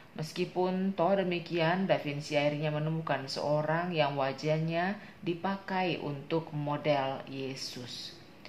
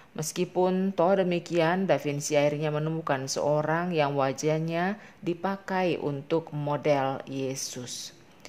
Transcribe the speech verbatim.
Meskipun toh demikian, Da Vinci akhirnya menemukan seorang yang wajahnya dipakai untuk model Yesus.